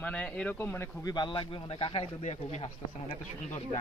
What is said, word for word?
মানে এরকম মানে খুবই ভালো লাগবে, মানে কাকাই তো দিয়ে খুবই হাসতেছে, মানে এত সুন্দর।